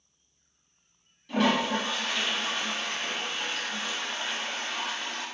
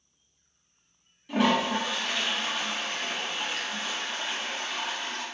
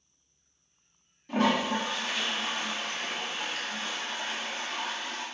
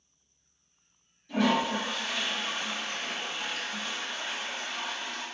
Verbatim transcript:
(no speech)